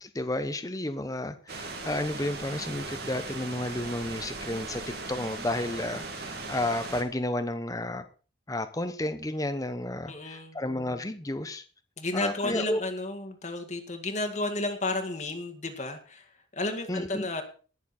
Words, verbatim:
'Di ba usually yung mga, ah, ano ba yung parang sumikat dati na mga lumang music rin sa TikTok 'no dahil, ah, ah, parang ginawan ng, ah, ah, content ganyan ng, ah, Mm. parang mga videos, ah, Ginagawa kaya nilang o ano, tawag dito, ginagawa nilang parang meme 'di ba? Alam mo yung kanta Mm. na